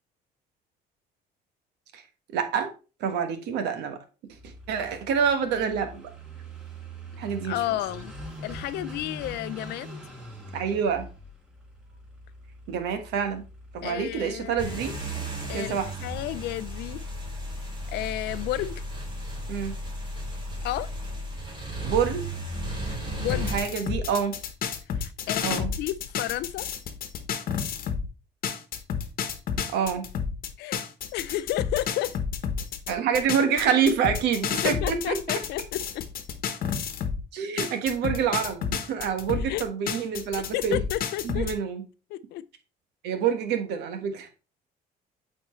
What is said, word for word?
لأ، برافو عليكِ بدأنا بقى، كده كده بقى بدأنا اللعب بقى، الحاجة دي مش في مصر. آه، الحاجة دي جماد؟ أيوه. جماد فعلًا، برافو عليكِ، ده إيه آآ الشطارة دي! كده سبعة صفر. الحاجة دي آآ برج؟ إمم. آه؟ برج؟ برج. الحاجة دي آه. آآ آه. دي في فرنسا؟ آه. الحاجة دي برج خليفة أكيد. أكيد برج العرب أو برج التطبيقيين اللي في العباسية، دي منهم. هي برج جدًا على فكرة.